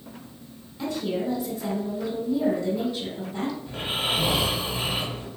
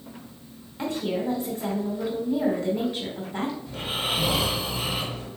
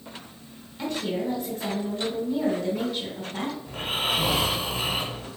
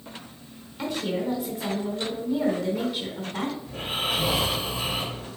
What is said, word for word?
And here, let's examine a little nearer the nature of that